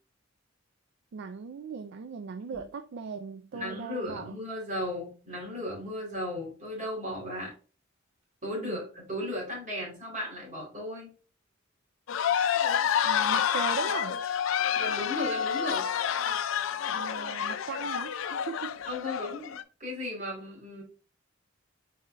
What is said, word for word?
Nắng gì, nắng gì, nắng lửa tắt đèn tôi Nắng đâu lửa bỏ. mưa dầu, nắng lửa mưa dầu, tôi đâu bỏ bạn. Tối lửa, tối lửa tắt đèn, sao bạn lại bỏ tôi? À, mặt trời đúng không? Dạ, đúng rồi, đúng rồi. À, mặt trăng hả? Không, không đúng. Cái gì mà